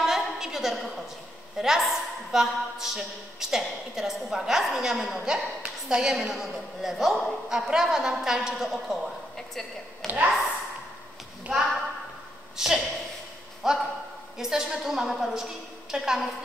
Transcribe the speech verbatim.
I bioderko chodzi. Raz, dwa, trzy, cztery. I teraz uwaga, zmieniamy nogę. Stajemy na nogę lewą, a prawa nam tańczy dookoła. Jak cyrkiem. Raz, dwa, trzy. Ok. Jesteśmy tu, mamy paluszki. Czekamy chwilę.